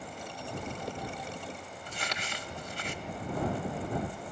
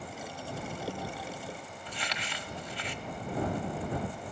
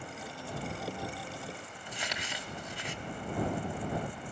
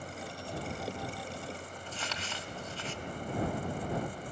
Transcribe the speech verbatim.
(no speech)